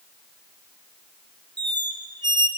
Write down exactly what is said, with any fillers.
(no speech)